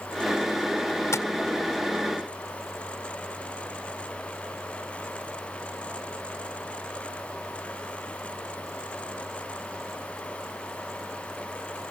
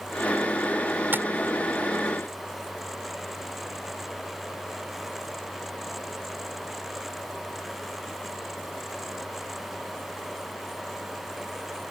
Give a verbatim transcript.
(no speech)